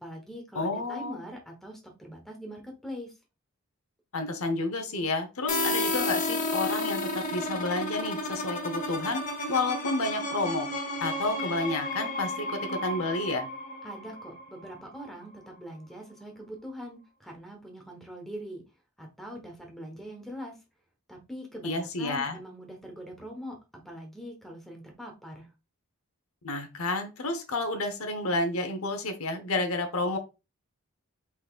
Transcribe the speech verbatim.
apalagi kalau ada Oh, timer atau stok terbatas di marketplace. pantesan juga sih ya. Terus ada juga nggak sih orang yang tetap bisa belanja nih sesuai kebutuhan walaupun banyak promo? Atau kebanyakan pasti ikut-ikutan beli ya? Ada kok beberapa orang tetap belanja sesuai kebutuhan karena punya kontrol diri atau daftar belanja yang jelas. Tapi Iya sih kebanyakan ya. memang mudah tergoda promo, apalagi kalau sering terpapar. Nah kan, terus kalau udah sering belanja impulsif ya, gara-gara promo